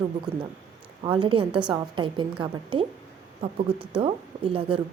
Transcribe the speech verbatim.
రుబ్బుకుందాం. Already అంతా soft అయిపోయింది కాబట్టి పప్పు గుత్తితో ఇలాగ రుబ్బు